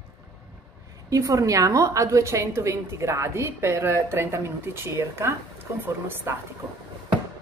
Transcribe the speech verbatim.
Inforniamo a duecentoventi gradi per trenta minuti circa con forno statico.